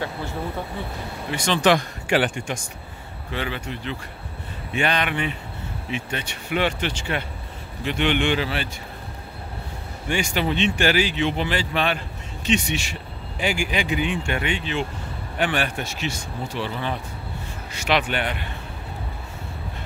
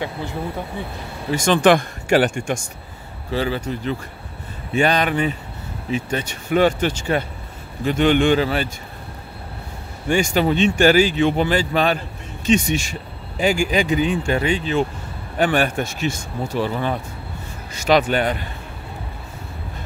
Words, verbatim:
Most bemutatni, viszont a keletit azt körbe tudjuk járni. Itt egy flörtöcske, Gödöllőre megy. Néztem, hogy interrégióba megy már kis is, Eg Egri interrégió, emeletes kis motorvonat, Stadler.